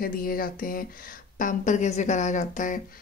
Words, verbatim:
दिए जाते हैं, पैम्पर कैसे करा जाता है,